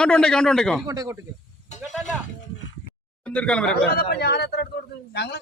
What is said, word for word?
കൊണ്ടേക്കോ കൊണ്ടേക്കോ എന്തെടുക്കാണ്